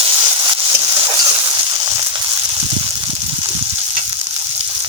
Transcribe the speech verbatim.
(no speech)